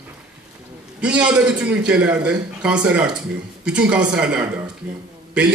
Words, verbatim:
Dünyada bütün ülkelerde kanser artmıyor. Bütün kanserler de artmıyor.